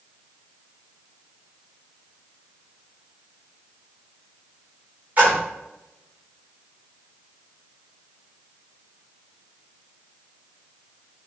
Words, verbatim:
(no speech)